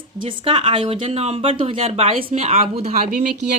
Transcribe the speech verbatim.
जिसका आयोजन नवंबर दो हज़ार बाईस में आबू धाबी में किया